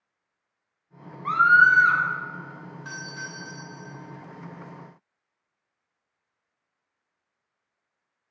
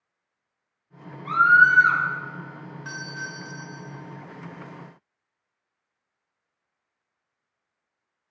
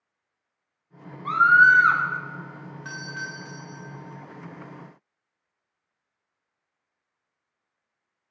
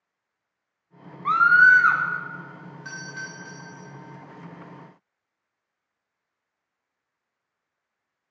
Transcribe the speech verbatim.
(no speech)